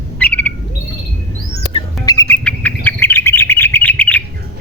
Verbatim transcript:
(no speech)